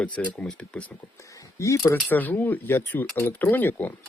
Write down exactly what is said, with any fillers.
це якомусь підписнику. І пересаджу я цю електроніку